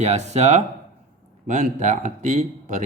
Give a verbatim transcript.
biasa mentaati perintah.